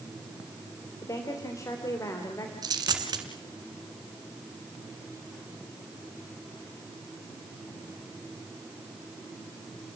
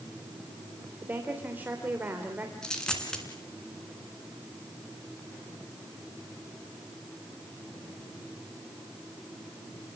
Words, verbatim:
The banker turned sharply around and recognized...